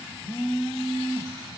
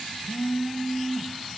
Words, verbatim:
(no speech)